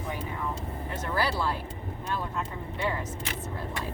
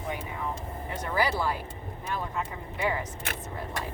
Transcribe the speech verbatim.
way now. There's a red light. Now I look like I'm embarrassed, but it's a red light.